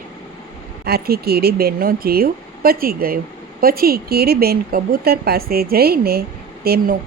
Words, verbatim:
આથી કીડીબેનનો જીવ બચી ગયો. પછી કીડીબેન કબૂતર પાસે જઈને તેમનું